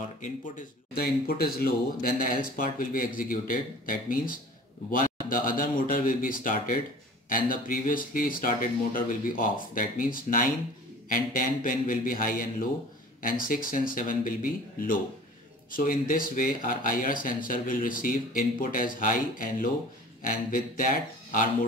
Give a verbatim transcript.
or input is if the input is low, then the else part will be executed. That means one the other motor will be started and the previously started motor will be off. That means nine and ten pin will be high and low, and six and seven will be low. So in this way our I R sensor will receive input as high and low, and with that our motor